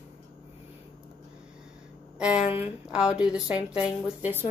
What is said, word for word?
And I'll do the same thing with this one.